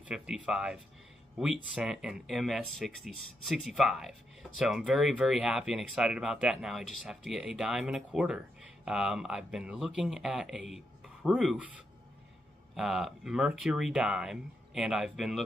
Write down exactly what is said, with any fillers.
fifty-five, wheat cent, and M S sixty, sixty-five. So I'm very, very happy and excited about that. Now I just have to get a dime and a quarter. Um, I've been looking at a proof uh, mercury dime, and I've been looking